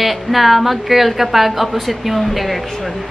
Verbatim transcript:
na mag-curl kapag opposite yung direction.